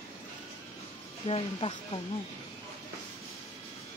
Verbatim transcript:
Là, une barque, non.